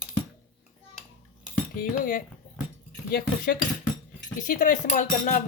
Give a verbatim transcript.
ठीक हो गया। ये खुशक इसी तरह इस्तेमाल करना।